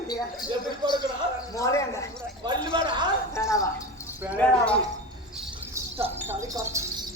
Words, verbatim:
எப்படி போறடா மோரேங்க வள்ளிவாடா வேணாவா வேணாவா தலை காத்து